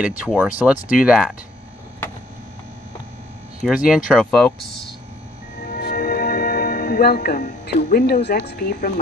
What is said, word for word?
tour, so let's do that. Here's the intro, folks. Welcome to Windows X P from